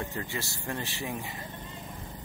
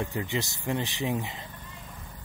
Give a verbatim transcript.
Like they're just finishing